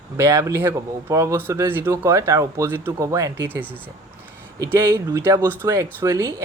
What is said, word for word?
বেয়া বুলিহে ক'ব। ওপৰৰ বস্তুটোৱে যিটো কয় তাৰ অপজিটটো ক'ব এণ্টিথেচিছে। এতিয়া এই দুইটা বস্তুৱে একচুৱেলি